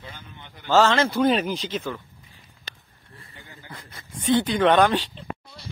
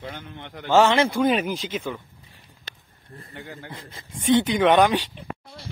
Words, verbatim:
हाँ हने थोड़ी नहीं शिकी तोड़ो सीटी नो आरामी